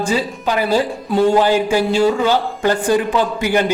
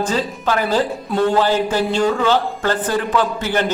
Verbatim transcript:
പറയുന്നത് മൂവായിരത്തി അഞ്ഞൂറ് രൂപ പ്ലസ് ഒരു പപ്പി കണ്ടി